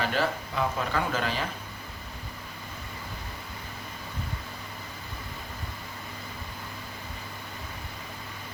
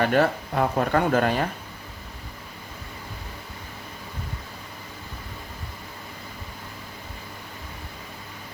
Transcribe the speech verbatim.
Ada, uh, keluarkan udaranya.